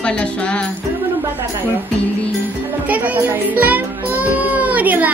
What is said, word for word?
Pala siya. Alam mo nung bata tayo? For feeling. Kaya yung plan ko, di ba?